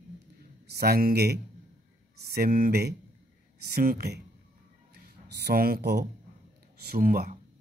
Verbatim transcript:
sange, sembe, sinqe, sonko, sumba.